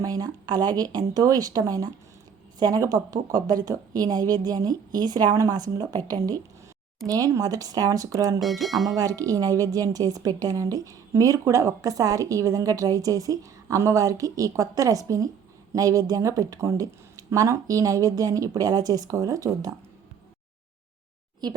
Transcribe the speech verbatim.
మైన అలాగే ఎంతో ఇష్టమైన శనగపప్పు కొబ్బరితో ఈ నైవేద్యాన్ని ఈ శ్రావణ మాసంలో పెట్టండి. నేను మొదటి శ్రావణ శుక్రవారం రోజు అమ్మవారికి ఈ నైవేద్యాన్ని చేసి పెట్టానండి. మీరు కూడా ఒక్కసారి ఈ విధంగా ట్రై చేసి అమ్మవారికి ఈ కొత్త రెసిపీని నైవేద్యంగా పెట్టుకోండి. మనం ఈ నైవేద్యాన్ని ఇప్పుడు ఎలా చేసుకోవాలో చూద్దాం. ఈ